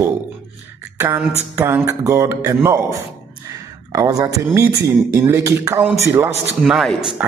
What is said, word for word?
Can't thank God enough. I was at a meeting in Lekki County last night.